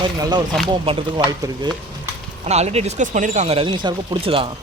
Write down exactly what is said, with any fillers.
நல்ல ஒரு சம்பவம் பண்ணுறதுக்கு வாய்ப்பு இருக்குது. ஆனால் ஆல்ரெடி டிஸ்கஸ் பண்ணியிருக்காங்க, ரஜினி சாருக்கும் பிடிச்சதான்.